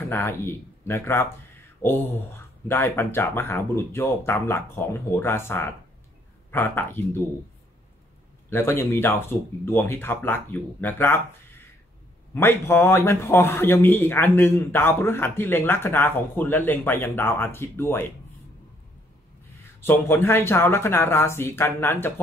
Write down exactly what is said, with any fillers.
นาอีกนะครับโอ้ได้ปัญจมหาบุรุษโยกตามหลักของโหราศาสตร์พราตะฮินดูแล้วก็ยังมีดาวศุกร์อีกดวงที่ทับลักษณ์อยู่นะครับไม่พอมันพอยังมีอีกอันนึงดาวพฤหัสที่เล็งลัคนาของคุณและเล็งไปยังดาวอาทิตย์ด้วยส่งผลให้ชาวลัคนาราศีกันนั้นจะ